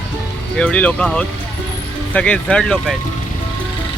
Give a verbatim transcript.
एवढी लोक आहोत, सगळे जड लोक आहेत.